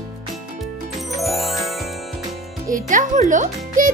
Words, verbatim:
এটা হলো